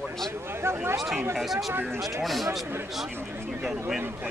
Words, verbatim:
This team has experienced tournament experience. You know, when you go to win and play